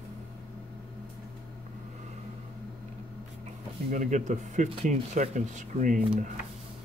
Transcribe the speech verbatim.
I'm going to get the fifteen second screen.